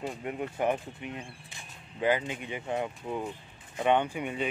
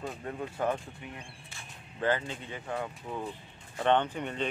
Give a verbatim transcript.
बिल्कुल साफ़ सुथरी हैं, बैठने की जगह आपको आराम से मिल जाएगी।